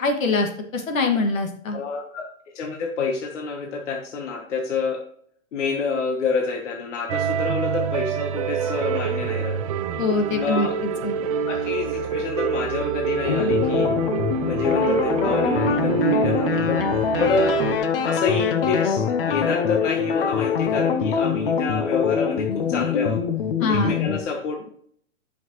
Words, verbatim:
काय केलं असतं? कसं नाही म्हणला असता? अ, याच्यामध्ये पैशाचं नव्हे तर त्यांचं नात्याचं मेन अ, गरज आहे त्यांना. नातं सुधरवलं तर पैसा कुठेच अ, मान्य नाही राहत. हो, ते पण नक्कीच आहे. अ, अशी सिच्युएशन तर माझ्यावर कधी नाही आली, की म्हणजे म्हणतात ना भावनिक आणि कधी रिटर्न आलेलं. पण अ, असं इन केस येणार तर नाही हे मला माहिती आहे, कारण की आम्ही त्या व्यवहारामध्ये खूप चांगले आहोत. हां. एकमेकांना सपोर्ट